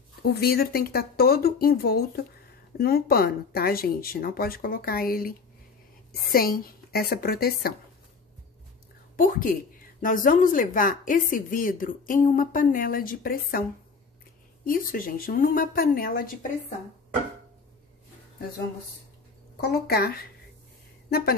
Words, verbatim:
O vidro tem que estar todo envolto num pano, tá, gente? Não pode colocar ele sem essa proteção. Por quê? Nós vamos levar esse vidro em uma panela de pressão. Isso, gente, numa panela de pressão. Nós vamos colocar na panela